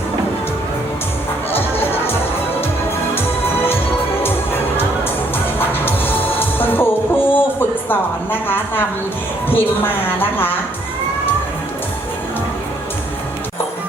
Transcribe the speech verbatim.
คุณครูผู้ฝึกสอนนะคะนำพิมพ์มานะคะ